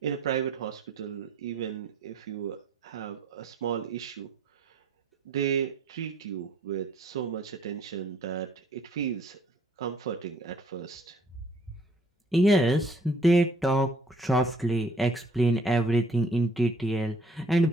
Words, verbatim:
In a private hospital, even if you have a small issue, they treat you with so much attention that it feels comforting at first. Yes, they talk softly, explain everything in detail, and